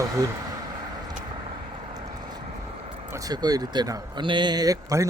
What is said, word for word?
ભૂલ પછી કોઈ રીતે ના. અને એક ભાઈનો